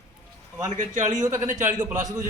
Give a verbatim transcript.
ਮੰਨ ਕੇ ਚਾਲੀ, ਉਹ ਤਾਂ ਕਹਿੰਦੇ ਚਾਲੀ ਤੋਂ ਪਲੱਸ ਨੂੰ